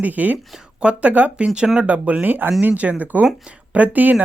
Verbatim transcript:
కొత్తగా పింఛన్ల డబ్బుల్ని అందించేందుకు ప్రతి